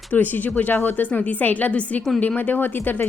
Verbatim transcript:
तुळशीची पूजा होतच नव्हती. साईडला दुसरी कुंडीमध्ये होती तर